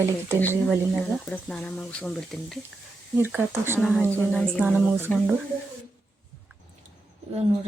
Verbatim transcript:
ಒಲೆ ಇಡ್ತೀನಿ ರೀ. ಒಲೆ ಮ್ಯಾಗ ಕೂಡ ಸ್ನಾನ ಮುಗಿಸ್ಕೊಂಡ್ಬಿಡ್ತೀನಿ ರೀ. ನೀರು ಕಾದ ತಕ್ಷಣ ಹಾಗೆ ನಾನು ಸ್ನಾನ ಮುಗಿಸ್ಕೊಂಡು ಇವಾಗ ನೋಡ್ರಿ